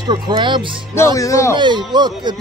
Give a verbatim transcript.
Crabs? No, Not you know. For me. Look,